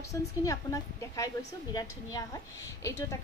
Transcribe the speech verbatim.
অপশনছখিনি আপোনাক দেখাই গৈছো বিৰাট ধুনিয়া হয় এইটো